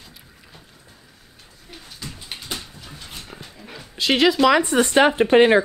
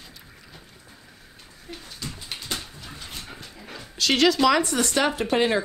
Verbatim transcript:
She just wants the stuff to put in her